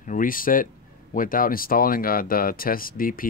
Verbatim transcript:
reset without installing uh, the test D P